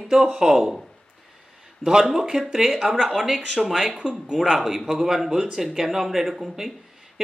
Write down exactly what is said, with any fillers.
তো হও। ধর্মক্ষেত্রে আমরা অনেক সময় খুব গোঁড়া হই। ভগবান বলছেন কেন আমরা এরকম হই।